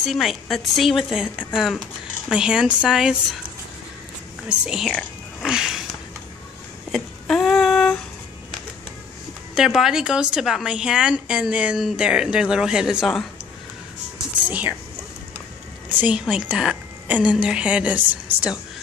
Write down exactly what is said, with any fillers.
See my, let's see with the, um, my hand size. Let's see here. It, uh, their body goes to about my hand, and then their, their little head is all, let's see here. See, like that. And then their head is still,